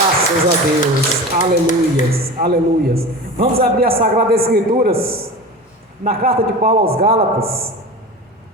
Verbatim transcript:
Graças a Deus, aleluias, aleluias. Vamos abrir as Sagradas Escrituras, na carta de Paulo aos Gálatas,